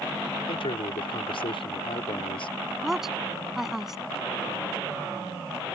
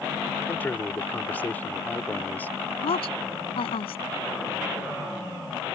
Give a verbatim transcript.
Literally, the conversation that I was. What? I asked.